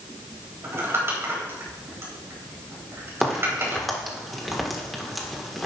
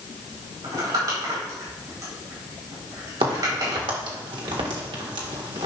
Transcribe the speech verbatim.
(no speech)